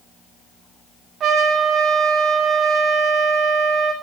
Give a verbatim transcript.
(no speech)